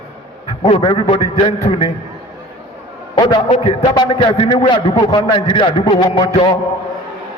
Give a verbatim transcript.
More everybody gently. Oh, that okay. Tabanike fi mi we àdúgbò kan Nigeria àdúgbò wo mojo.